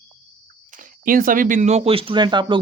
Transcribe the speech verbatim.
इन सभी बिंदुओं को स्टूडेंट आप लोग